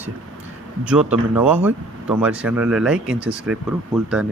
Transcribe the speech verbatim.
છે। જો તમે નવા હોય તો અમારી ચેનલને લાઇક એન્ડ સબસ્ક્રાઈબ કરવું ભૂલતા નહીં।